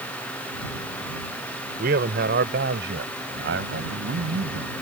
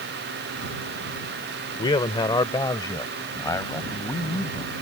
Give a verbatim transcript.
We haven't had our baths yet. I reckon we need them.